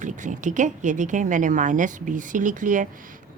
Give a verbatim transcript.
लिख लें। ठीक है, ये देखें मैंने माइनस बी सी लिख लिया है।